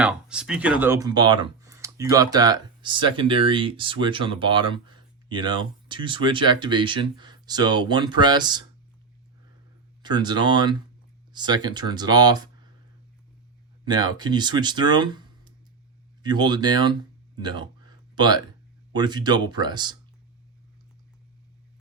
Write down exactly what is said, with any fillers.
Now, speaking of the open bottom, you got that secondary switch on the bottom, you know, two switch activation. So one press turns it on, second turns it off. Now, can you switch through them if you hold it down? No. But what if you double press?